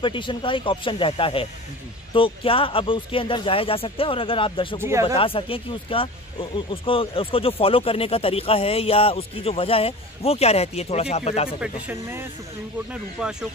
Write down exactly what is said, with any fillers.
Petition का एक option रहता है, तो क्या अब उसके अंदर जाया जा सकता है? और अगर आप दर्शकों को बता सकें कि उसका उसको उसको जो फॉलो करने का तरीका है या उसकी जो वजह है वो क्या रहती है, थोड़ा सा आप बता सकते हैं। पिटीशन में सुप्रीम कोर्ट ने रूपा अशोक